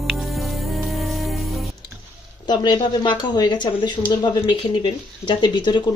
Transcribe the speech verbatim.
তো আমরা এভাবে মাখা হয়ে গেছে, আমাদের সুন্দরভাবে মেখে নেবেন যাতে ভিতরে কোনো